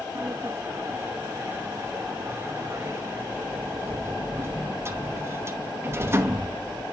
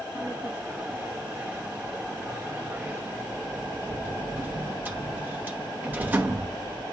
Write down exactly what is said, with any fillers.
(no speech)